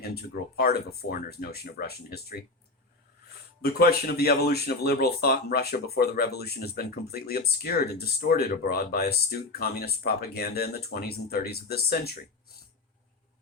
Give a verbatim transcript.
integral part of a foreigner's notion of Russian history. The question of the evolution of liberal thought in Russia before the revolution has been completely obscured and distorted abroad by astute communist propaganda in the twenties and thirties of this century.